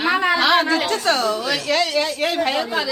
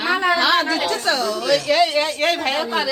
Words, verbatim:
এই ভাইয়ের